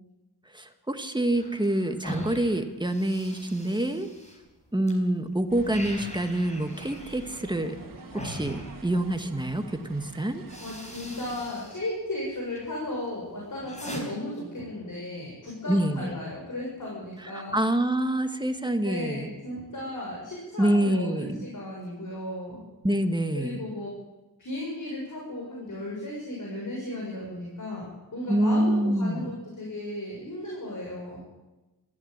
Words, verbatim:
혹시 그 장거리 연애이신데 음 오고 가는 시간은 뭐 케이티엑스를 혹시 이용하시나요? 교통수단? 아 진짜 케이티엑스를 타서 왔다 갔다 하면 너무 좋겠는데 국가가 네. 달라요. 그렇다 보니까 아 네 세상에. 진짜 시차도 여덟 네. 시간이고요. 그리고 네네. 뭐 비행기를 타고 한 열세 시간, 열네 시간이다 보니까 뭔가 마음 먹고 가는 음. 것도 되게 힘든 거예요.